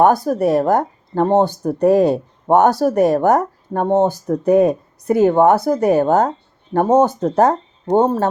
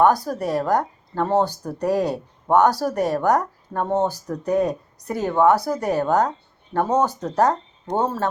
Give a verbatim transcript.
వాసుదేవ నమోస్తుతే, వాసుదేవ నమోస్తుతే, శ్రీ వాసుదేవ నమోస్తుత. ఓం నమో